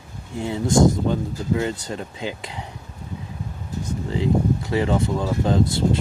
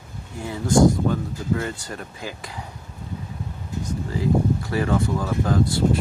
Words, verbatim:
And this is the one that the birds had a peck. So they cleared off a lot of bugs, which